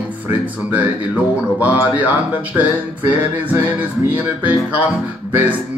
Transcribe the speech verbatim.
Fritz und der Ilona, aber die anderen Stellen quer, die sind, ist mir nicht bekannt. Am besten